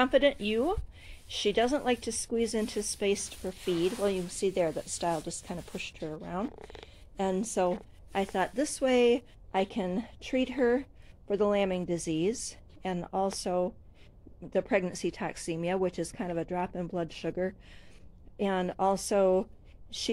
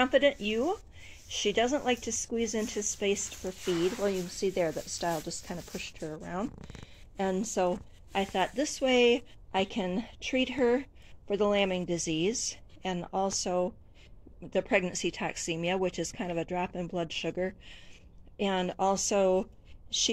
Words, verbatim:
Confident you. She doesn't like to squeeze into space for feed. Well, you can see there that Style just kind of pushed her around. And so I thought this way I can treat her for the lambing disease and also the pregnancy toxemia, which is kind of a drop in blood sugar. And also she